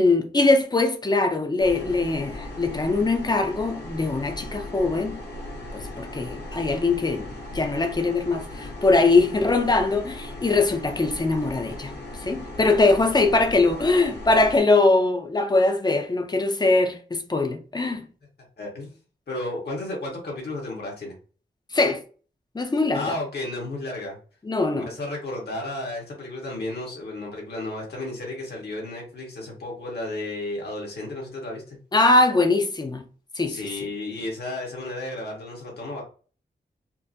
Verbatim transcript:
Y después, claro, le, le, le traen un encargo de una chica joven, pues porque hay alguien que ya no la quiere ver más por ahí rondando y resulta que él se enamora de ella, ¿sí? Pero te dejo hasta ahí para que lo, para que lo, la puedas ver, no quiero ser spoiler. Pero, ¿cuántos, cuántos capítulos de temporadas tiene? Seis, no es muy Ah, larga. ok, no es muy larga. No, Me no. hace recordar a esta película también, no, sé, bueno, no película, no, esta miniserie que salió en Netflix hace poco, la de Adolescente, no sé si te la viste. Ay, buenísima. Sí, sí, sí. Sí, y esa, esa manera de grabar no se la toma.